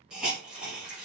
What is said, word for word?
(no speech)